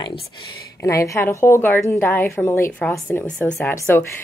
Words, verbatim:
times. And I've had a whole garden die from a late frost, and it was so sad. So